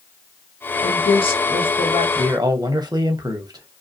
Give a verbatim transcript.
This is the luck we are all wonderfully improved.